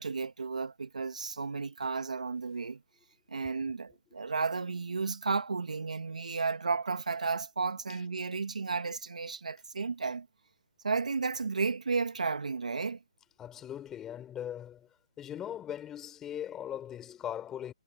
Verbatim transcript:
to get to work because so many cars are on the way. And rather, we use carpooling and we are dropped off at our spots and we are reaching our destination at the same time. So I think that's a great way of traveling, right? Absolutely. And uh, you know, when you say all of this carpooling,